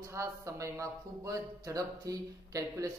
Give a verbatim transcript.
ઓછા સમયમાં ખૂબ જ ઝડપથી કેલ્ક્યુલેશન